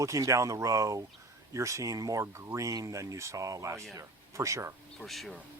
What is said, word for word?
Looking down the row, you're seeing more green than you saw last oh, yeah. year, for yeah. sure. For sure.